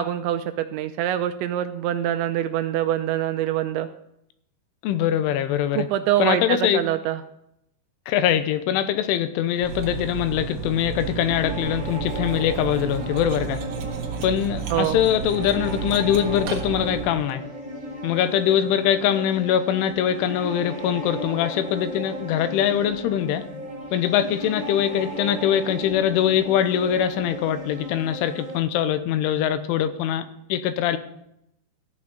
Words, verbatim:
मागून खाऊ शकत नाही. सगळ्या गोष्टींवर बंधनं, निर्बंध, बंधनं, निर्बंध. बरोबर आहे, बरोबर आहे. खूप तो पण आता कसं वैतागच आहे आला होता. खरं आहे की. पण आता कसं आहे की तुम्ही ज्या पद्धतीनं म्हणला, की तुम्ही एका ठिकाणी अडकलेला आणि तुमची फॅमिली एका बाजूला होती, बरोबर का? पण हो. असं आता उदाहरणार्थ तुम्हाला दिवसभर तर तुम्हाला काही काम नाही. मग आता दिवसभर काही काम नाही म्हटल्यावर आपण नातेवाईकांना वगैरे फोन करतो. मग अशा पद्धतीनं घरातले आई-वडील सोडून द्या. पण जे बाकीचे नातेवाईक आहेत, त्या नातेवाईकांची जरा जवळीक वाढली वगैरे असं नाही का वाटलं, की त्यांना सारखे फोन चालू आहेत म्हटल्यावर जरा थोडं पुन्हा एकत्र आले